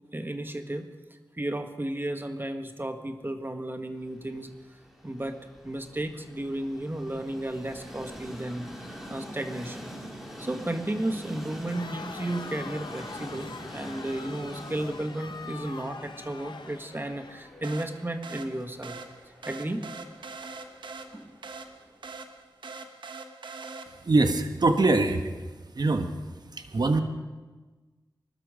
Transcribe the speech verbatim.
initiative. Fear of failure sometimes stop people from learning new things, but mistakes during you know learning are less costly than uh, stagnation. So continuous improvement keeps you career flexible, and uh, you know skill development is not extra work; it's an investment in yourself. Agree? Yes, totally agree. You know, one